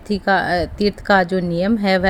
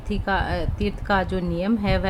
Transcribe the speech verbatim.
का तीर्थ का जो नियम है वह